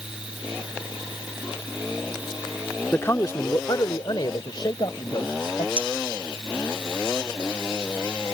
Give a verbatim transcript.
The congressmen were utterly unable to shake off the ghosts.